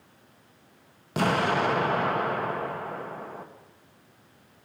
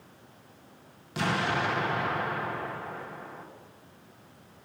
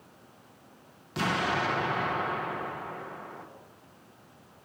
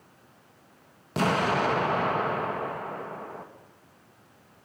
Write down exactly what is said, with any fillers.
(no speech)